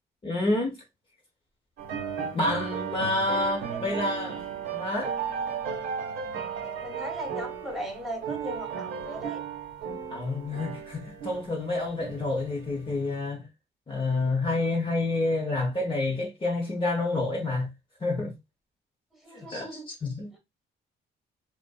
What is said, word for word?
Ừm. Bằng mà vậy là hả? Mình thấy là nhóm của bạn là có nhiều hoạt động phết đấy. Ờ, thông thường mấy ông rảnh rỗi thì thì thì, à, ờ, hay hay làm cái này cái kia, hay sinh ra nông nổi mà.